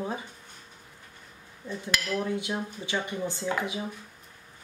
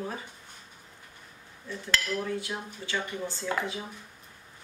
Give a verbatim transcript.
Etini doğrayacağım. Bıçak kıyması yapacağım.